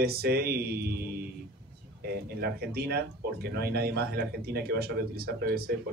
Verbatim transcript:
P C y, eh, en la Argentina, porque no hay nadie más en la Argentina que vaya a reutilizar P V C. Por